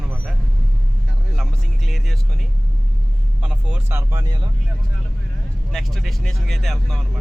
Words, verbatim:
అనమాట. లంబసింగి క్లియర్ చేసుకొని మన ఫోర్స్ అర్బానియాలో నెక్స్ట్ డెస్టినేషన్కి అయితే వెళ్తున్నాం అనమాట.